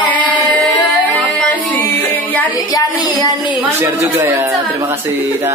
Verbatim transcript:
Eh, apa sih? Yani, Yani, Yani. Share juga ya. Terima kasih.